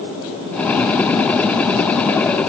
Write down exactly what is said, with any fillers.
(no speech)